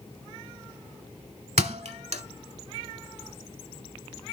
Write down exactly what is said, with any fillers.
(no speech)